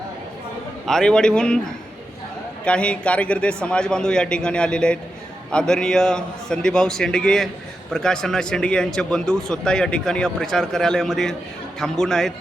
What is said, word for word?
आरेवाडीहून काही कार्यकर्ते समाज बांधव या ठिकाणी आलेले आहेत। आदरणीय संदीपभाऊ शेंडगे, प्रकाशअण्णा शेंडगे यांचे बंधू स्वतः या ठिकाणी या प्रचार कार्यालयामध्ये थांबून आहेत।